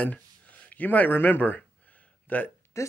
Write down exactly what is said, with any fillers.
And you might remember that this